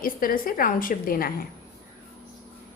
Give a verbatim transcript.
इस तरह से राउंड शेप देना है।